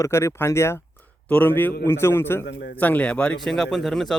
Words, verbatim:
प्रकारे फांद्या तोरंबी उंच उंच चांगले आहे. बारीक शेंगा पण धरणं चालू